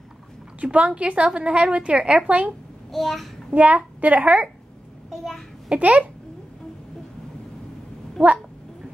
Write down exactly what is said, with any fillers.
Did you bonk yourself in the head with your airplane? Yeah. Yeah? Did it hurt? Yeah. It did? Mm-hmm. What?